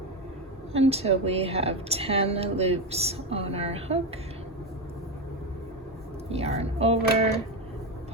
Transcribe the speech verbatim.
until we have ten loops on our hook. Yarn over,